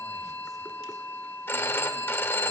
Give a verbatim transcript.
(no speech)